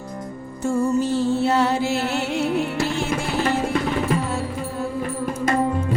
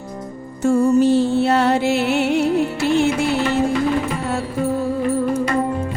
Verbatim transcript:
তুমি আরে